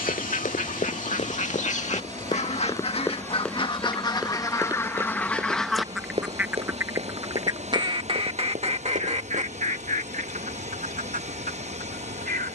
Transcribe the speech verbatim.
(no speech)